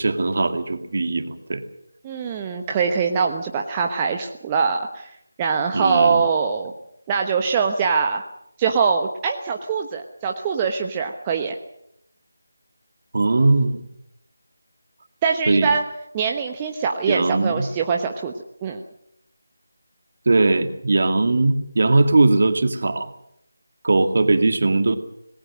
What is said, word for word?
是很好的一种寓意嘛，对。嗯，可以可以，那我们就把它排除了，然后、嗯、那就剩下最后，哎，小兔子，小兔子是不是可以？嗯，但是一般年龄偏小一点，小朋友喜欢小兔子，嗯。对，羊羊和兔子都吃草，狗和北极熊都